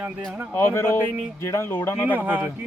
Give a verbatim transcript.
ਜਾਂਦੇ ਹਨ ਉਹ ਫਿਰ ਪਤਾ ਹੀ ਨਹੀਂ ਜਿਹੜਾ ਲੋੜ ਆ ਉਹਨਾਂ ਤੱਕ ਪਹੁੰਚ